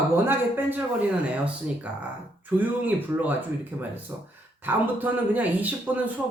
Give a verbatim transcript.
워낙에 뺀질거리는 애였으니까 조용히 불러가지고 이렇게 말했어. 다음부터는 그냥 이십 분은 수업